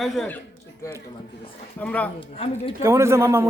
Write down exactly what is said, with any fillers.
কেমন হয়েছে মামা?